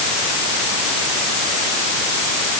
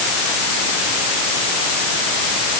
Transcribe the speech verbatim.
(no speech)